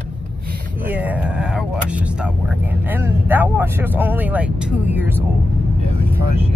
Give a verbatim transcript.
Yeah, our washer stopped working. And that washer's only like two years old. Yeah, we probably should